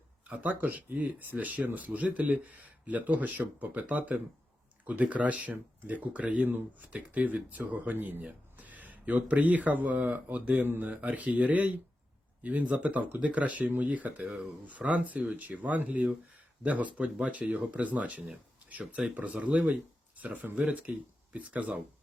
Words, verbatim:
а також і священнослужителі для того, щоб попитати, куди краще, в яку країну втекти від цього гоніння. І от приїхав один архієрей, і він запитав, куди краще йому їхати, у Францію чи в Англію, де Господь бачить його призначення, щоб цей прозорливий Серафим Вирицький підсказав.